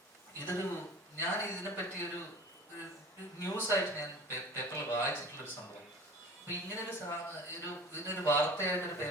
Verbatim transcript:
ഇതൊരു ഞാൻ ഇതിനെപ്പറ്റി ഒരു ന്യൂസായിട്ട് ഞാൻ പേപ്പറിൽ വായിച്ചിട്ടുള്ളൊരു സംഭവം. അപ്പൊ ഇങ്ങനെ ഒരു ഒരു ഇതിനൊരു വാർത്തയായിട്ടൊരു